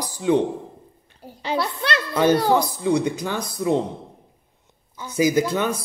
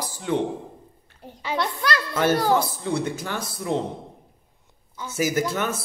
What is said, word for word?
Faslu. Al-faslu. The classroom. Say the class.